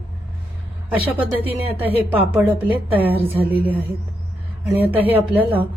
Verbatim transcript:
अशा पद्धतीने आता हे पापड आपले तयार झालेले आहेत आणि आता हे आपल्याला